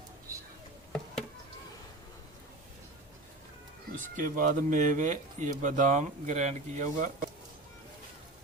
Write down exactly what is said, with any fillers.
इसके बाद मेवे, ये बादाम ग्राइंड किया हुआ,